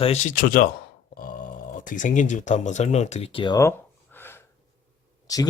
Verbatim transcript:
자의 시초죠. 어, 어떻게 생긴지부터 한번 설명을 드릴게요. 지금